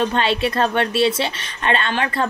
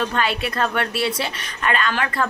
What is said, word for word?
ভাইকে খাবার দিয়েছে আর আমার খাবার